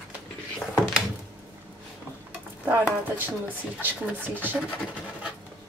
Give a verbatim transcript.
Daha rahat açılması, çıkması için.